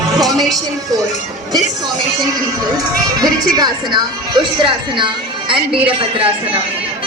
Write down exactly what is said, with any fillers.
Formation four. This formation includes Vrichigasana, Ustrasana and Veerabhadrasana.